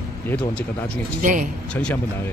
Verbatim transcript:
얘도 언젠가 나중에 직접 네. 전시 한번 나와요.